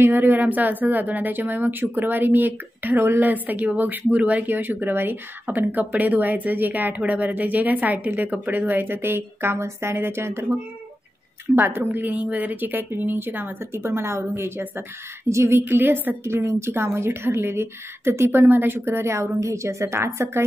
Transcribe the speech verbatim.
शनिवार आमचा असं जातो ना, त्याच्यामुळे मग शुक्रवारी मी एक ठरवलं असतं की बाबा गुरुवार किंवा शुक्रवारी आपण कपडे धुवायचं, जे काय आठवड्याभरातले जे काय साठतील ते कपडे धुवायचं, ते एक काम असतं. आणि त्याच्यानंतर मग बाथरूम क्लिनिंग वगैरे जी काही क्लिनिंगची कामं असतात ती पण मला आवरून घ्यायची असतात. जी वीकली असतात क्लिनिंगची कामं जी ठरलेली, तर ती पण मला शुक्रवारी आवरून घ्यायची असतात. आज सकाळी